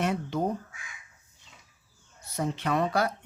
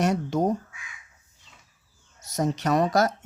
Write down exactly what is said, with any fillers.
हैं दो संख्याओं का